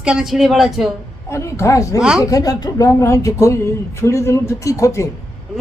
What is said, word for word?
কেন ছিঁড়ে বেড়াচ্ছ? আরে ঘাস এখানে একটু লং রান ছুড়ে দিলাম তো কি ক্ষতি?